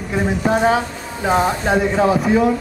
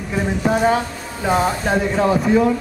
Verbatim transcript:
incrementara la, la desgravación